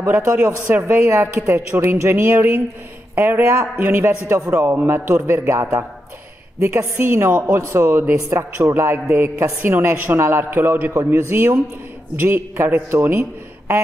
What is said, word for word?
Laboratory of Survey Architecture Engineering area, University of Rome, Tor Vergata. The casino, also the structure like the Casino National Archaeological Museum, G. Carrettoni,